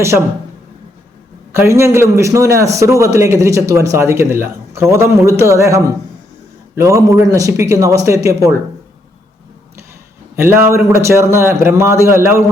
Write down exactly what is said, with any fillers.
ശേഷം കഴിഞ്ഞെങ്കിലും വിഷ്ണുവിന് സ്വരൂപത്തിലേക്ക് തിരിച്ചെത്തുവാൻ സാധിക്കുന്നില്ല. ക്രോധം മുഴുത്ത് അദ്ദേഹം ലോകം മുഴുവൻ നശിപ്പിക്കുന്ന അവസ്ഥ എത്തിയപ്പോൾ എല്ലാവരും കൂടെ ചേർന്ന് ബ്രഹ്മാദികൾ എല്ലാവരും